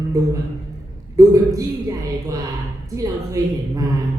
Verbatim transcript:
ดูแบบดูแบบยิ่งใหญ่กว่าที่เราเคยเห็นมา